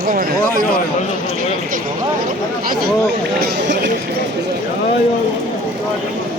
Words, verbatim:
Ой, ой, ой.